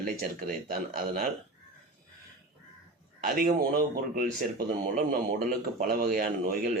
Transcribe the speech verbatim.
வெள்ளை சர்க்கரை தான். அதனால் அதிகம் உணவுப் பொருட்கள் சேர்ப்பதன் மூலம் நம் உடலுக்கு பல வகையான நோய்கள்